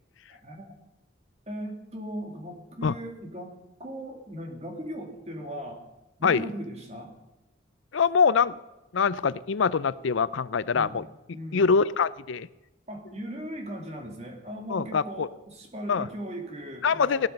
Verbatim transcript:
えーっと、あ、学、学校、何、学業っていうのは、どはい。んな風でした？いやもうなん、なんですかね、今となっては考えたら、もうん、う、いゆるいうん。感じで、あ、ゆるい感じなんですね。あ、もううん、結学校、構、スパルタうん。教育あ、もう全然、な